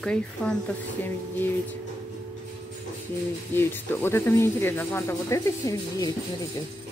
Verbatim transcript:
Кайфантов семьдесят девять. семьдесят девять. Что? Вот это мне интересно. Фанта вот это семьдесят девять. Смотрите.